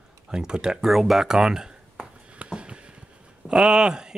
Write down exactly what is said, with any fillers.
I can put that grill back on. Uh,